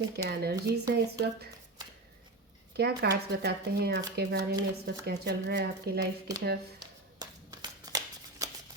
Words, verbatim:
क्या एनर्जीज है इस वक्त, क्या कार्ड्स बताते हैं आपके बारे में, इस वक्त क्या चल रहा है आपकी लाइफ की तरफ।